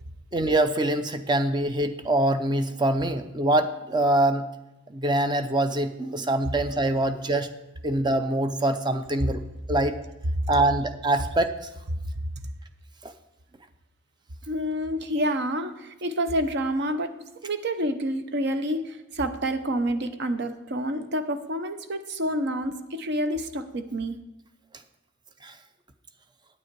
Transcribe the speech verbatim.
India films can be hit or miss for me. What um, granted was it? Sometimes I was just in the mood for something light and aspects. Hmm, yeah, it was a drama, but with a little, really subtle comedic undertone. The performance was so nuanced, it really stuck with me.